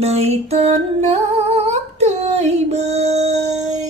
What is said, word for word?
này tan nát tơi bời.